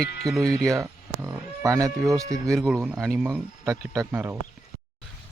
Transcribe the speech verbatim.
एक kilo urea पाण्यात व्यवस्थित विरघळून आणि मग टाकीत टाकणार आहोत.